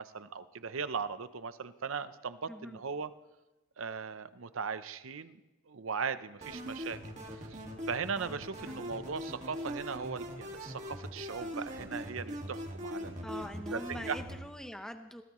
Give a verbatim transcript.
مثلًا أو كده، هي اللي عرضته مثلًا، فأنا استنبطت إن اهم. هو آآ متعايشين وعادي ما فيش مشاكل. فهنا أنا باشوف إنه موضوع الثقافة هنا هو ال يعني ثقافة الشعوب بقى هنا هي اللي بتحكم على ال آه، إن هُم فتنجح قدروا يعدّوا